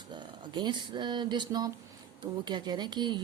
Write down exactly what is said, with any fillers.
against this norm, तो वो क्या कह रहे हैं कि